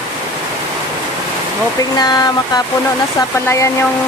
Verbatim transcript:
Hoping na makapuno na sa palayan yung